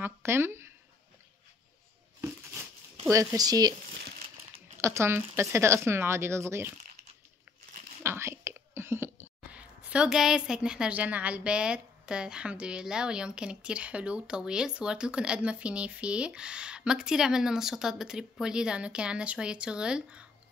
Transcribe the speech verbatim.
معقم. واخر شي قطن، بس هذا قطن العادي الصغير اه هيك. سو so جايز هيك نحن رجعنا على البيت الحمد لله، واليوم كان كتير حلو وطويل. صورت لكم قد ما فيني فيه. ما كتير عملنا نشاطات بتريبولي لانه كان عنا شوية شغل،